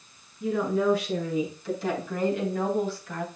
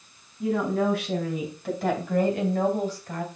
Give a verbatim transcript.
You don't know, chérie, but that great and noble Scotch